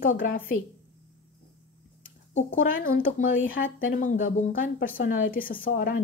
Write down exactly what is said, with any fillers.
Psikografi. Ukuran untuk melihat dan menggabungkan personality seseorang